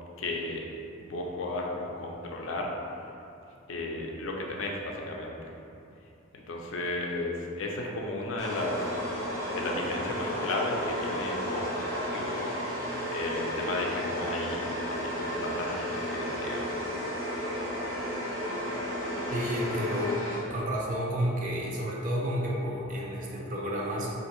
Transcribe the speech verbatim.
que vos puedas controlar eh, lo que tenés básicamente. Entonces esa es como una de las, de las diferencias más claves que tiene eh, el tema de que no hay Sí, pero con razón, como que, y sobre todo como que en este programas